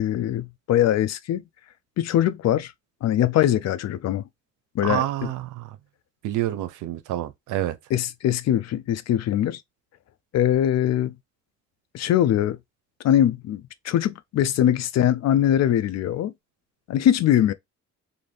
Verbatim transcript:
bayağı eski. Bir çocuk var. Hani yapay zekâ çocuk ama. Böyle e A! Biliyorum o filmi, tamam. Evet. Es eski bir fi eski bir filmdir. Eee, şey oluyor, hani, çocuk beslemek isteyen annelere veriliyor o. Hani, hiç büyümüyor.